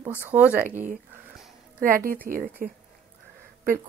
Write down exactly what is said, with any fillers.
बस हो जाएगी, ये रेडी थी, देखिए बिल्कुल।